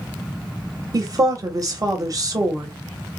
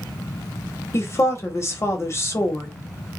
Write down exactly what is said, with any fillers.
He thought of his father's sword